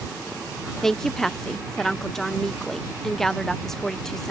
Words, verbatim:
"Thank you, Patsy," said Uncle John, meekly, and gathered up his forty-two cents.